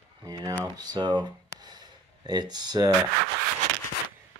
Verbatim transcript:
You know, so it's uh,